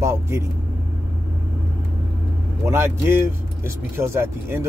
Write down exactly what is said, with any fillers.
about getting. When I give, it's because at the end of